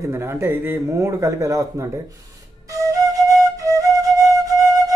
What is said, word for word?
అంటే ఇది మూడు కలిపి ఎలా వస్తుందంటే